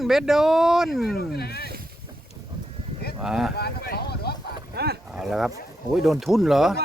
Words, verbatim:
เบ็ดโดนมาเอาแล้วครับโอ้ยโดนทุ่นเหรอ